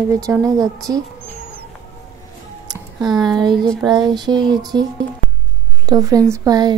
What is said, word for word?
পেছনে যাচ্ছি আর এই যে প্রায় এসে গেছি। তো ফ্রেন্ডস বাই।